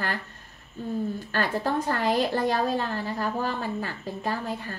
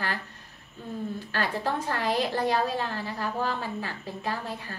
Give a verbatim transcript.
นะคะอืมอาจจะต้องใช้ระยะเวลานะคะเพราะว่ามันหนักเป็นก้านไม้เท้า